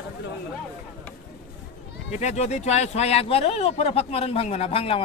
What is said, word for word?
এটা যদি ছয় ছয় একবার ওই উপরে ফাঁক মারেন ভাঙবে না, ভাঙলাম